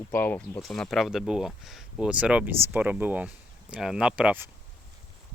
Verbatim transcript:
upało, bo to naprawdę było, było co robić, sporo było napraw.